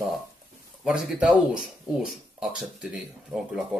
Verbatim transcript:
Varsinkin tämä uusi, uusi aksepti niin on kyllä